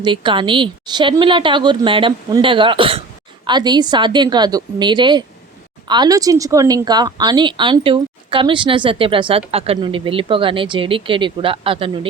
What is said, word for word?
కానీ షర్మిల ఠాగూర్ మేడం ఉండగా అది సాధ్యం కాదు, మీరే ఆలోచించుకోండి ఇంకా అని అంటూ కమిషనర్ సత్యప్రసాద్ అక్కడి నుండి వెళ్ళిపోగానే జేడీకేడీ కూడా అతని నుండి